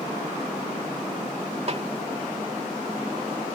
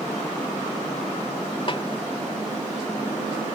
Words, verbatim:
(no speech)